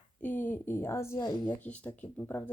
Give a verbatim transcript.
i, i Azja i jakieś takie naprawdę